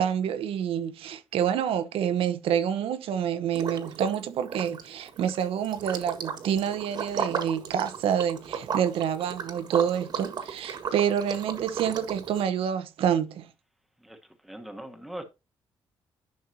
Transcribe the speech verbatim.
cambio y que bueno, que me distraigo mucho, me, me, me gusta mucho porque me salgo como que de la rutina diaria de, de casa, de, del trabajo y todo esto, pero realmente siento que esto me ayuda bastante. Estupendo, ¿no? No,